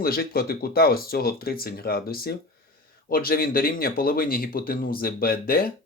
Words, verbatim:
лежить проти кута ось цього в тридцять градусів. Отже, він дорівнює половині гіпотенузи бі ді